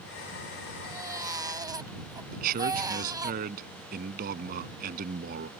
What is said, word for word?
The Church has erred in dogma and in moral.